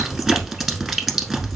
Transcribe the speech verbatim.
(no speech)